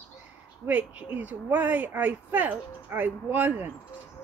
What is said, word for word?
which is why I felt I wasn't.